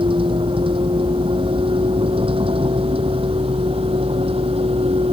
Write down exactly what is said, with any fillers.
(no speech)